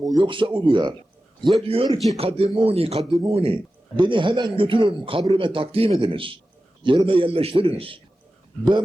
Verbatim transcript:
yoksa o duyar. Ya diyor ki kadimuni kadimuni, beni hemen götürün, kabrime takdim ediniz, yerime yerleştiriniz. Ben